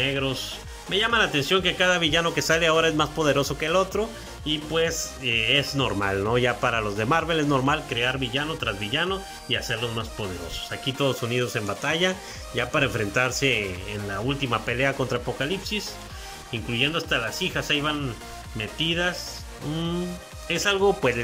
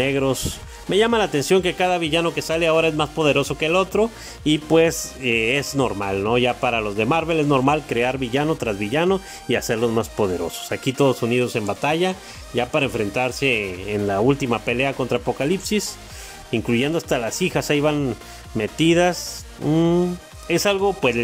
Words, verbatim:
negros. Me llama la atención que cada villano que sale ahora es más poderoso que el otro. Y pues eh, es normal, ¿no? Ya para los de Marvel es normal crear villano tras villano y hacerlos más poderosos. Aquí todos unidos en batalla, ya para enfrentarse en la última pelea contra Apocalipsis, incluyendo hasta las hijas, ahí van metidas. Mm, es algo, pues